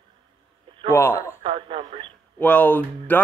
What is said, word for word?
Well, numbers. well, Don